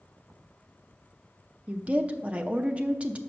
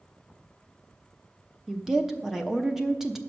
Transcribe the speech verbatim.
You did what I ordered you to do.